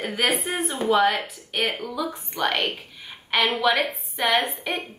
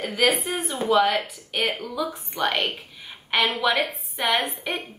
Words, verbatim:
this is what it looks like. And what it says it